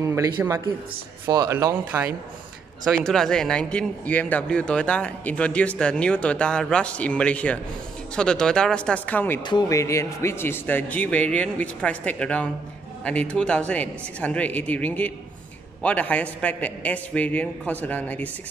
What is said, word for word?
in Malaysian markets for a long time. So in two thousand nineteen, U M W Toyota introduced the new Toyota Rush in Malaysia. So the Toyota Rush does come with two variants, which is the G variant, which price tag around ninety-two thousand six hundred eighty ringgit, while the higher spec, the S variant, costs around ninety-six